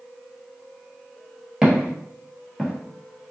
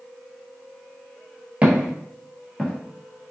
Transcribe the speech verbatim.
(no speech)